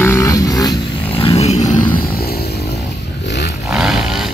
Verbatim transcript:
(no speech)